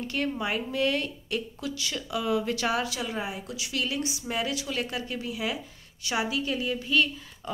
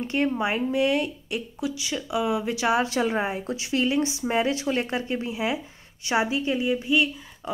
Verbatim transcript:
उनके माइंड में एक कुछ विचार चल रहा है, कुछ फीलिंग्स मैरिज को लेकर के भी हैं, शादी के लिए भी